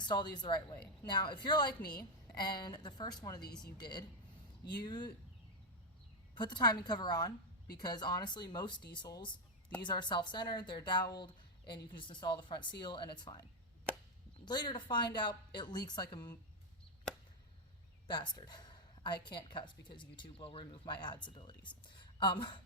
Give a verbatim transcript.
install these the right way. Now, if you're like me, and the first one of these you did, you put the timing cover on, because honestly, most diesels, these are self-centered, they're doweled, and you can just install the front seal and it's fine. Later to find out it leaks like a bastard. I can't cuss because YouTube will remove my ads abilities. Um,